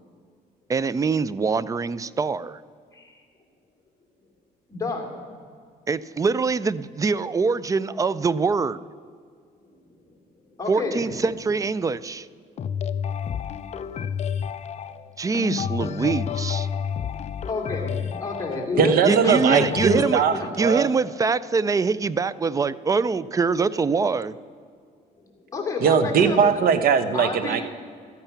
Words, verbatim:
And it means wandering star. Done. It's literally the, the origin of the word. Okay. fourteenth century English. Jeez Louise. Okay, okay. You, you, you, hit, you, hit him with, you hit him with facts and they hit you back with like, I don't care, that's a lie. Okay. Yo, Deepak like has like an I.